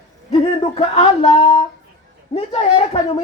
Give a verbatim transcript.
gihinduka Allah nicyo yerekanye